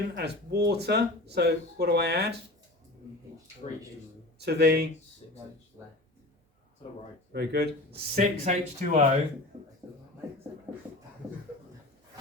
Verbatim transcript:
as water. So what do I add? To the very good six H two O